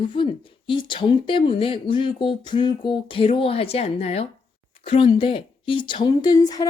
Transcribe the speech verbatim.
대부분 이 정 때문에 울고 불고 괴로워하지 않나요? 그런데 이 정든 사람